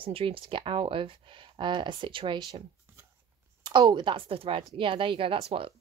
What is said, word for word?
and dreams to get out of uh, a situation. Oh, that's the thread. Yeah, there you go. That's what